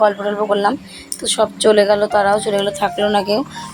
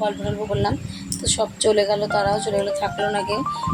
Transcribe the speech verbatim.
গল্প টল্প করলাম, তো সব চলে গেল, তারাও চলে গেলো, থাকলো না কেউ।